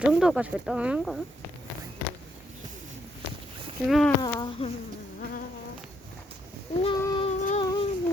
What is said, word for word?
이 정도가 적당한가? 아...